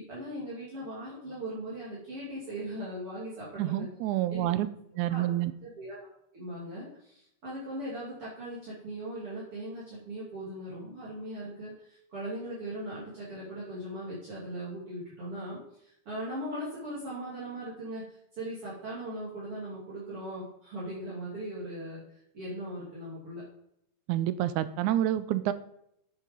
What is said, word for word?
ஆனா எங்க வீட்ல வாரத்துல ஒரு முறை அந்த கேடை செய்ற வாங்கி சாப்பிடுறாங்க. ஓ! இன்னைக்கு வாரத்துல அருமைங்க. செஞ்சது அப்டிம்பாங்க. அதுக்கு வந்து ஏதாவது தக்காளி சட்னியோ, இல்லன்னா தேங்காய் சட்னியோ போதுங்க. ரொம்ப அருமையா இருக்கு. குழந்தைங்களுக்கு வெறும் நாட்டு சர்க்கரை கூட கொஞ்சமா வச்சு அதில ஊட்டி விட்டுட்டோம்னா, அ நம்ம மனசுக்கு ஒரு சமாதானமா இருக்குங்க. சரி சத்தான உணவு கூட தான் நம்ம குடுக்குறோம். அப்படிங்கிற மாதிரி ஒரு எண்ணம் இருக்கு நமக்குள்ள. கண்டிப்பா. சத்தான உணவு குடுத்தா